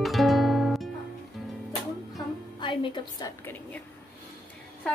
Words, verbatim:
तो हम eye makeup start करेंगे।